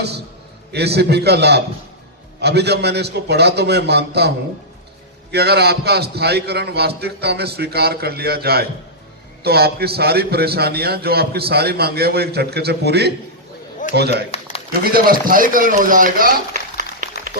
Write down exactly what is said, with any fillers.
ACP का लाभ। अभी जब मैंने इसको पढ़ा तो मैं मानता हूं कि अगर आपका अस्थायीकरण वास्तविकता में स्वीकार कर लिया जाए तो आपकी सारी परेशानियां, जो आपकी सारी मांगे हैं, वो एक झटके से पूरी हो जाएगी। क्योंकि जब अस्थायीकरण हो जाएगा तो